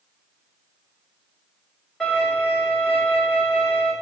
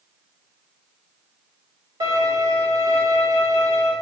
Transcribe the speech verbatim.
(no speech)